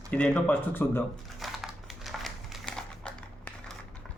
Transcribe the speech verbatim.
ఇదేంటో ఫస్ట్ చూద్దాం.